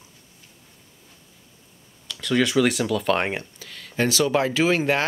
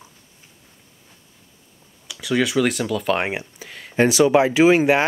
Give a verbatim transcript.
So just really simplifying it. And so by doing that,